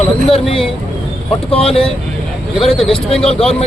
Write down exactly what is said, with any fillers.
వాళ్ళందరినీ పట్టుకోవాలి. ఎవరైతే వెస్ట్ బెంగాల్ గవర్నమెంట్